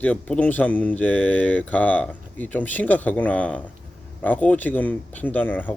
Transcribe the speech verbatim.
부동산 문제가 좀 심각하구나 라고 지금 판단을 하고